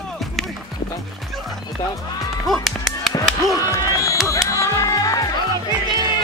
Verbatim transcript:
Stop. Stop.